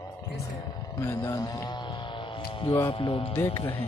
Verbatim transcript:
मैदान है जो आप लोग देख रहे हैं।